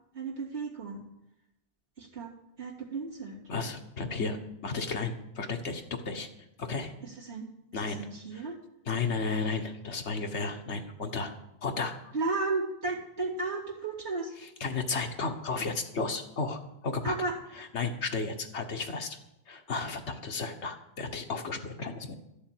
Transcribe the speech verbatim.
Eine Bewegung. Ich glaube, er hat geblinzelt. Was? Bleib hier. Mach dich klein. Versteck dich. Duck dich. Okay? Ist es ein, ist es Nein. ein Tier? Nein, nein, nein, nein. Das war ein Gewehr. Nein, runter. Runter. Lahm, dein, dein Arm, du blutest. Keine Zeit. Komm, rauf jetzt. Los. Hoch. Hochgepackt. Aber... Nein, steh jetzt. Halt dich fest. Ah, verdammte Söldner. Wer hat dich aufgespürt, kleines Mädchen?